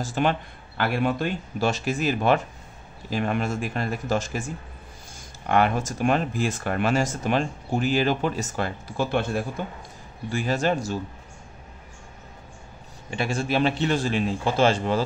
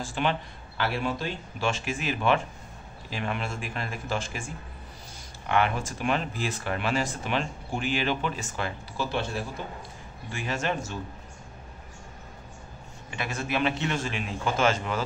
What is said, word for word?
আছে তোমার আগের মতোই দশ কেজি এর ভর, আমরা যদি এখানে দেখি দশ কেজি, আর হচ্ছে তোমার ভি স্কোয়ার মানে হচ্ছে তোমার কুড়ি এর ওপর স্কোয়ার, তো কত আসে দেখো তো দুই হাজার জুল। এটাকে যদি আমরা কিলো জুলে নিই কত আসবে বলো?